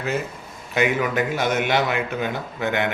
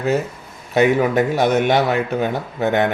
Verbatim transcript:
കയ്യിലുണ്ടെങ്കിൽ അതെല്ലാമായിട്ട് വേണം വരാൻ.